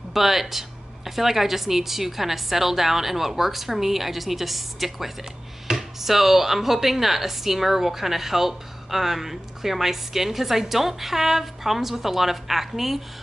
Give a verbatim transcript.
but I feel like I just need to kind of settle down, and what works for me, I just need to stick with it. So I'm hoping that a steamer will kind of help um, clear my skin, because I don't have problems with a lot of acne,